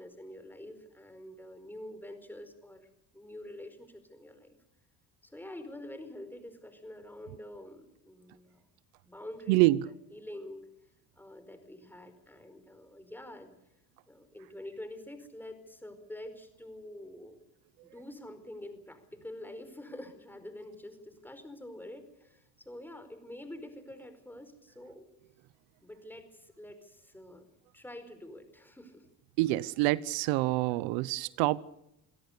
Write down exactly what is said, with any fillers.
in your life and uh, new ventures or new relationships in your life. So yeah, it was a very healthy discussion around um, mm, boundaries, Healing. the healing uh, that we had, and uh, yeah, uh, in twenty twenty-six, let's uh, pledge to do something in practical life rather than just discussions over it. So yeah, it may be difficult at first. So, but let's let's uh, try to do it. Yes, let's uh, stop